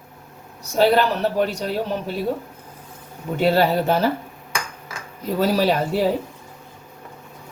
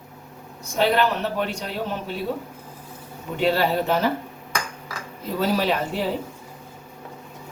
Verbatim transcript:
सय ग्रामभन्दा बढी छ यो मुम्फलीको भुटेर राखेको दाना। यो पनि मैले हालिदिएँ है।